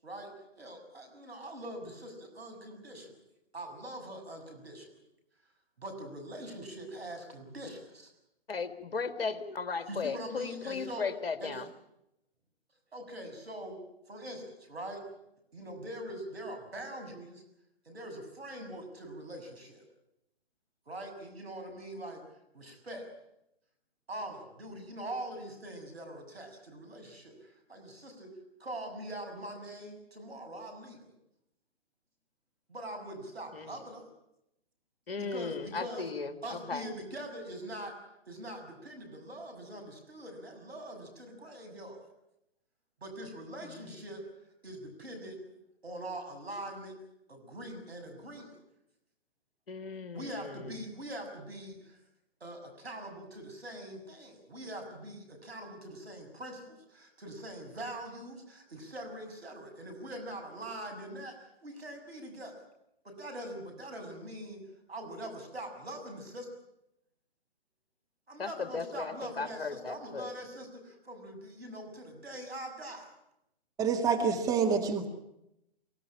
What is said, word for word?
right? Hell, I, you know, I love the sister unconditionally. I love her unconditionally. But the relationship has conditions. Hey, break that down right quick. Please, mean? please so, break that down. Okay, so for instance, right? You know, there is there are boundaries and there's a framework to the relationship, right? And you know what I mean? Like respect, honor, duty, you know, all of these things that are attached to the relationship. Like the sister called me out of my name tomorrow, I'll leave her. But I wouldn't stop mm. loving her. Because, because I see you. Us okay. being together is not, is not dependent. The love is understood, and that love is to the graveyard. But this relationship is dependent on our alignment, agreement, and agreement. Mm. We have to be, we have to be uh, accountable to the same thing. We have to be accountable to the same principles, to the same values, et cetera, et cetera. And if we're not aligned in that, we can't be together. But that doesn't, but that doesn't mean I would ever stop loving the sister. I'm That's never the best way I think I've heard sister. that. I'm gonna love that sister from the, you know, to the day I die. But it's like you're saying that you